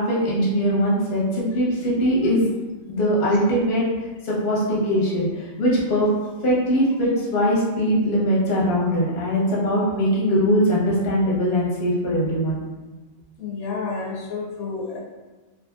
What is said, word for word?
traffic engineer once said, simplicity is the ultimate sophistication, which perfectly fits why speed limits are rounded. And it's about making rules understandable and safe for everyone. Yeah, that is so true.